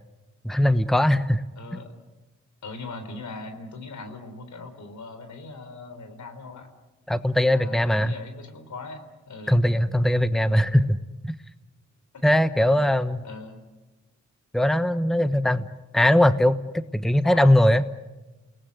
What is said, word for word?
Làm gì có. Ừ. Ừ, nhưng mà kiểu như là tôi nghĩ là hàng du mục kiểu rau củ ờ, bên đấy ờ, về Việt Nam đấy không ạ? Tao công ty ở Việt Nam Ờ, tôi nghĩ mà. ở đấy có chắc cũng có đấy. Ừ. Công ty công ty ở Việt Nam mà. Thế kiểu ờ, Ừ. kiểu đó nó nó làm sao ta. À đúng rồi, kiểu cái kiểu như thấy đông người á,